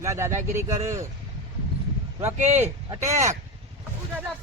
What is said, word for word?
દાદાગીરી કરે રોકી અટેક.